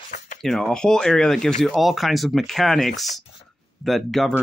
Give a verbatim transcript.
you know, a whole area that gives you all kinds of mechanics that govern